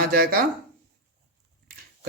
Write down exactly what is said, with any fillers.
आ जाएगा